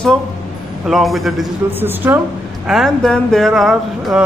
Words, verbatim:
So along with the digital system, and then there are uh,